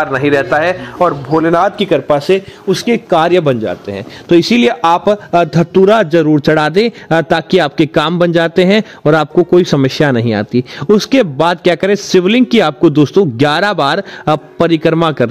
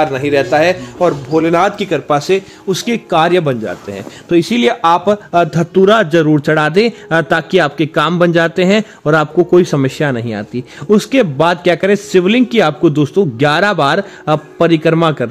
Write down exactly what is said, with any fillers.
नहीं रहता है और भोलेनाथ की कृपा से उसके कार्य बन जाते हैं। तो इसीलिए आप धतूरा जरूर चढ़ा दें ताकि आपके काम बन जाते हैं और आपको कोई समस्या नहीं आती। उसके बाद क्या करें, शिवलिंग की आपको दोस्तों ग्यारह बार परिक्रमा कर